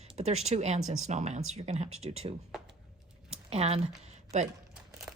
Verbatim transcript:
But there's two N's in snowman, so you're going to have to do two. And, but